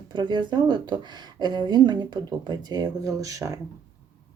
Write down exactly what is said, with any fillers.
пров'язала, то він мені подобається, я його залишаю.